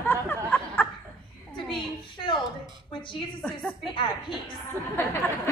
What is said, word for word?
to be filled with Jesus' peace.